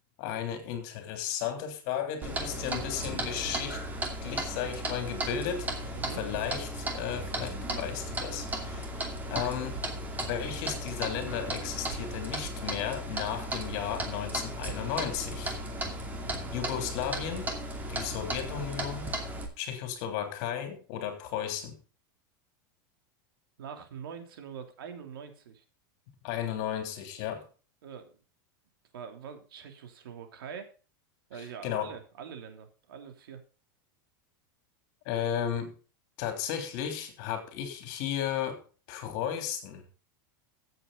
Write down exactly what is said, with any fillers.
Eine interessante Frage. Du bist ja ein bisschen geschichtlich, sage ich mal, gebildet. Vielleicht, äh, vielleicht weißt du das. Ähm, welches dieser Länder existierte nicht mehr nach dem Jahr neunzehnhunderteinundneunzig? Jugoslawien, die Sowjetunion, Tschechoslowakei oder Preußen? Nach neunzehnhunderteinundneunzig. einundneunzig, ja. Äh, war, war Tschechoslowakei? Äh, ja, Genau. alle, alle Länder, alle vier. Ähm, tatsächlich habe ich hier Preußen.